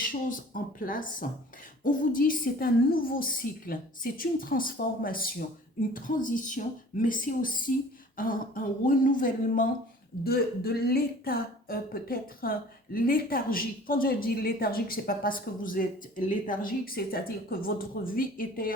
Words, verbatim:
choses en place. On vous dit c'est un nouveau cycle, c'est une transformation, une transition, mais c'est aussi un, un renouvellement de, de l'état euh, peut-être euh, léthargique. Quand je dis léthargique, c'est pas parce que vous êtes léthargique, c'est-à-dire que votre vie était